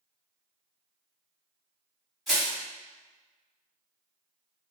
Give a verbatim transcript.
(no speech)